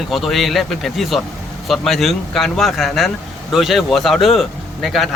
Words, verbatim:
ของตัวเองและเป็นแผนที่สดสดหมายถึงการวาดขณะนั้นโดยใช้หัวซาวเดอร์ในการ